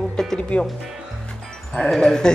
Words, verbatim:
விட்டு திருப்பியும்